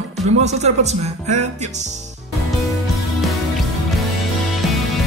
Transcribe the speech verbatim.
Vemos otra próxima. Adiós.